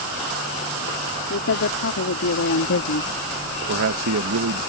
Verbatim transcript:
They said that Papa would be away on business. Perhaps he had really